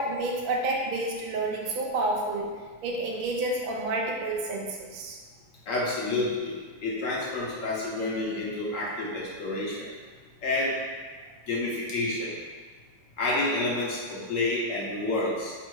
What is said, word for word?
makes a tech-based learning so powerful. It engages a multiple senses. Absolutely. It transforms passive learning into active exploration and gamification, adding elements of play and rewards.